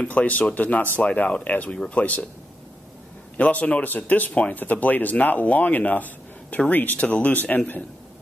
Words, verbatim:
in place so it does not slide out as we replace it. You'll also notice at this point that the blade is not long enough to reach to the loose end pin.